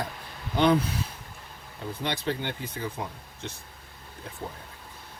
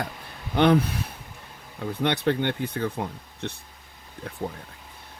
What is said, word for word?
Um, I was not expecting that piece to go flying, just F Y I.